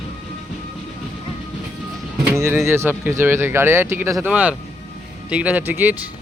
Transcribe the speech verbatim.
নিজে নিজে সব কিছু পেয়েছে। গাড়ি টিকিট আছে তোমার? টিকিট আছে টিকিট